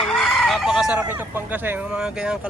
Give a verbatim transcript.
Napakasarap itong panggas eh, mga ganyang